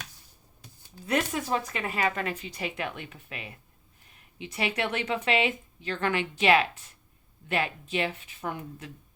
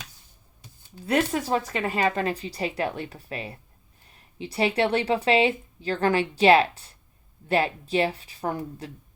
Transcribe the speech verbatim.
this is what's going to happen if you take that leap of faith. You take that leap of faith, you're going to get that gift from the